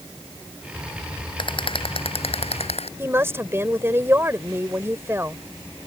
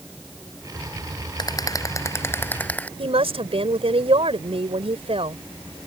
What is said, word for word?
He must have been within a yard of me when he fell.